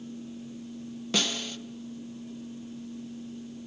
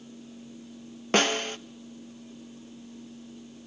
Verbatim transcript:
(no speech)